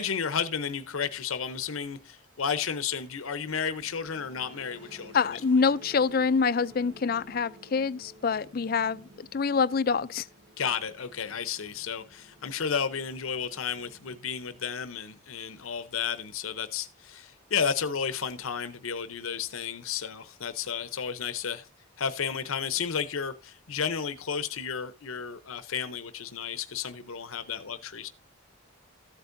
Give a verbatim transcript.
mention your husband, then you correct yourself. I'm assuming, well, I shouldn't assume. Do you, are you married with children or not married with children? Uh, no children. My husband cannot have kids, but we have three lovely dogs. Got it. Okay, I see. So I'm sure that'll be an enjoyable time with, with being with them and, and all of that. And so that's, yeah, that's a really fun time to be able to do those things. So that's uh, it's always nice to have family time. It seems like you're generally close to your, your uh, family, which is nice because some people don't have that luxury.